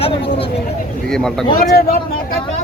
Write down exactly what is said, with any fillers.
মালটা